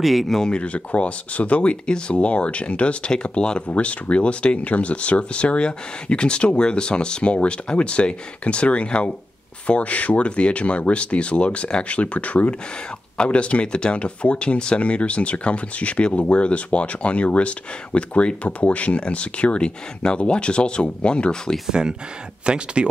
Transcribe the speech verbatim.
forty-eight millimeters across, so though it is large and does take up a lot of wrist real estate in terms of surface area, you can still wear this on a small wrist. I would say, considering how far short of the edge of my wrist these lugs actually protrude, I would estimate that down to fourteen centimeters in circumference, you should be able to wear this watch on your wrist with great proportion and security. Now, the watch is also wonderfully thin. Thanks to the